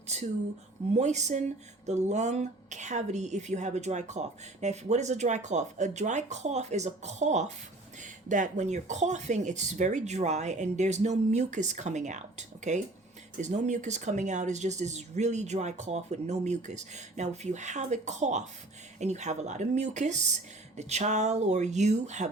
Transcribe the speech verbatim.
to moisten the lung cavity if you have a dry cough. Now, if, what is a dry cough? A dry cough is a cough that when you're coughing, it's very dry and there's no mucus coming out, okay? There's no mucus coming out. It's just this really dry cough with no mucus. Now, if you have a cough and you have a lot of mucus, the child or you have